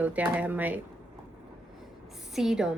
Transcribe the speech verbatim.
होते आहे हमारे सीरम